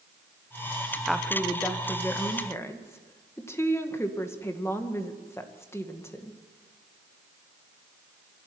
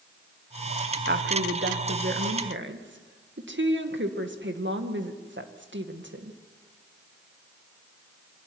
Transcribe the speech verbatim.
After the death of their own parents, the two young Coopers paid long visits at Steventon.